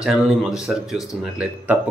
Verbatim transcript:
ఛానల్ని మొదటిసారి చూస్తున్నట్లయితే తప్ప